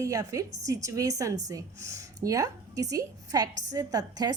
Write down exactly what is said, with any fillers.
या फिर सिचुएशन से या किसी फैक्ट से, तथ्य